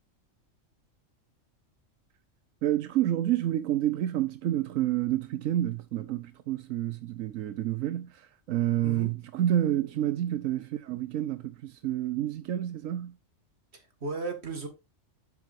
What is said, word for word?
Euh, du coup, aujourd'hui, je voulais qu'on débriefe un petit peu notre, euh, notre week-end, parce qu'on n'a pas pu trop se, se donner de, de nouvelles. Euh, Mhm. du coup, t'as- tu m'as dit que tu avais fait un week-end un peu plus euh, musical, c'est ça? Ouais, plus ou.